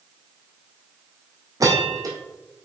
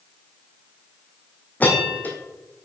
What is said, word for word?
(no speech)